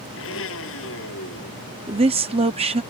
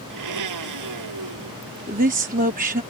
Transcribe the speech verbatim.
This slope shows